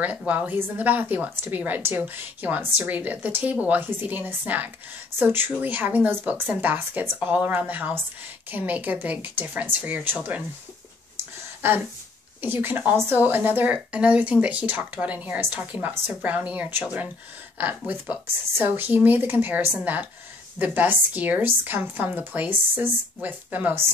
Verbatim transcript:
while he's in the bath. He wants to be read to. He wants to read at the table while he's eating a snack. So truly having those books in baskets all around the house can make a big difference for your children. Um, you can also, another another thing that he talked about in here is talking about surrounding your children uh, with books. So he made the comparison that the best skiers come from the places with the most